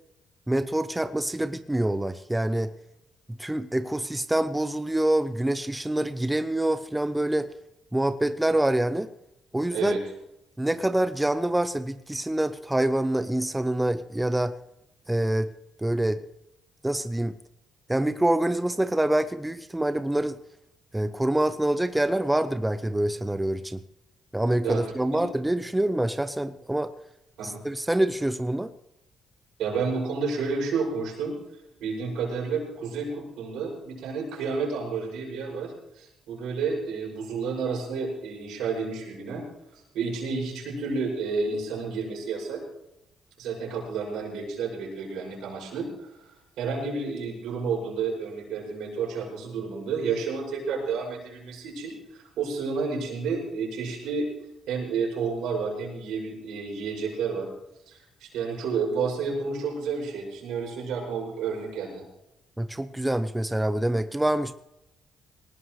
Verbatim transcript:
meteor çarpmasıyla bitmiyor olay. Yani tüm ekosistem bozuluyor, güneş ışınları giremiyor falan böyle muhabbetler var yani. O yüzden Evet. ne kadar canlı varsa bitkisinden tut hayvanına, insanına ya da e, böyle nasıl diyeyim yani mikroorganizmasına kadar belki büyük ihtimalle bunları e, koruma altına alacak yerler vardır belki de böyle senaryolar için. Ya Amerika'da Ya falan vardır diye düşünüyorum ben şahsen ama aha. tabii sen ne düşünüyorsun bundan? Ya ben bu konuda şöyle bir şey okumuştum. Bildiğim kadarıyla Kuzey Kutbu'nda bir tane kıyamet ambarı diye bir yer var. Bu böyle e, buzulların arasında e, inşa edilmiş bir bina. Ve içine hiçbir türlü e, insanın girmesi yasak. Zaten kapılarında hani bekçiler de bekliyor güvenlik amaçlı. Herhangi bir e, durum olduğunda, örnek verdiğim meteor çarpması durumunda yaşama tekrar devam edebilmesi için o sığınağın içinde e, çeşitli hem e, tohumlar var hem yiye, e, yiyecekler var. İşte yani çok, bu aslında yapılmış çok güzel bir şey. Şimdi öyle söyleyince aklıma bir örnek geldi. Ha, çok güzelmiş mesela bu demek ki varmış.